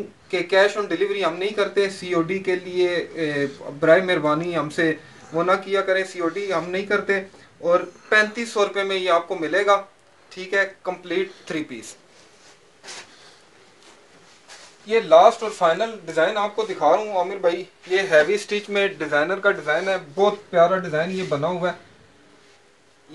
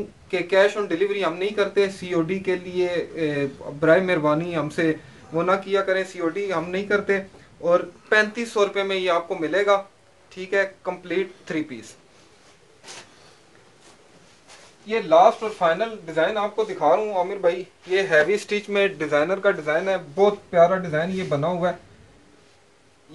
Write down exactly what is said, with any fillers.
कि cash on delivery हम नहीं करते, सीओडी के लिए बराए मेहरबानी हमसे वो ना किया करें, सीओडी हम नहीं करते। और पैंतीस सौ रुपये में ये आपको मिलेगा, ठीक है, कंप्लीट थ्री पीस। ये लास्ट और फाइनल डिज़ाइन आपको दिखा रहा हूँ आमिर भाई, ये हैवी स्टिच में डिज़ाइनर का डिज़ाइन है, बहुत प्यारा डिज़ाइन ये बना हुआ है।